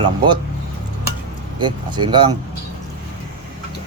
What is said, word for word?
Lambot. Okay, asin lang.